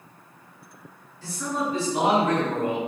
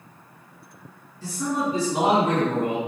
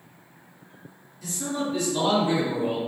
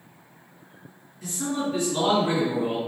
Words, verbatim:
To sum up this long rigmarole,